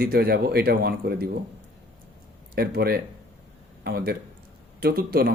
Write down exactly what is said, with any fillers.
দ্বিতীয় যাব, এটা ওয়ান করে দিব। এরপরে আমাদের চতুর্থ